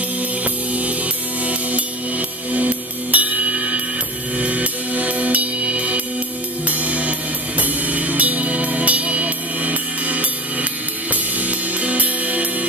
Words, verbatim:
(no speech)